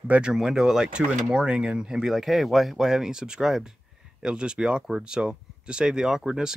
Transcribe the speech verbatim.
bedroom window at like two in the morning and, and be like, hey, why, why haven't you subscribed? It'll just be awkward. So to save the awkwardness